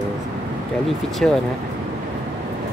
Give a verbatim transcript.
แกลลี่ฟิชเชอร์นะ